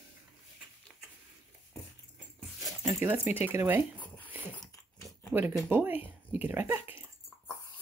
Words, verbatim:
And if he lets me take it away, what a good boy. You get it right back.